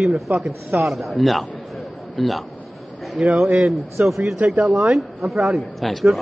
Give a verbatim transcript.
even have fucking thought about it. No. No. You know, and so for you to take that line, I'm proud of you. Thanks, Good bro.